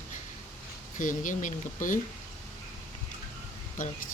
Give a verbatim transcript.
thường dương mình cái bứ